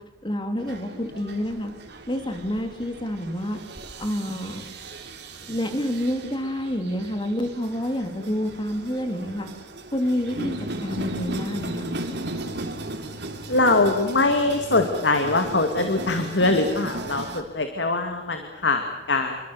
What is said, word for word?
แล้วถ้าเกิดว่าคุณเองเนี่ยนะคะไม่สามารถที่จะแบบว่าเอ่อแนะนำลูกได้อย่างเงี้ยค่ะแล้วลูกเขาก็อยากจะดูตามเพื่อนอย่างเงี้ยค่ะคุณมีวิธีจัดการยังไงบ้างอะคะเราไม่สนใจว่าเขาจะดูตามเพื่อนหรือเปล่าเราสนใจแค่ว่ามันผ่านการ